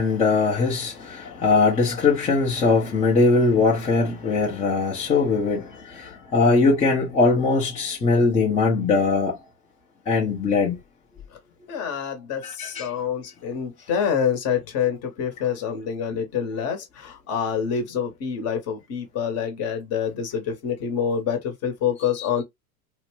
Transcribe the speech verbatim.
and uh, his uh, descriptions of medieval warfare were uh, so vivid. Uh, you can almost smell the mud uh, and blood. Yeah, that sounds intense. I tend to prefer something a little less. Uh, lives of pe- life of people like that. That is a definitely more battlefield focus on.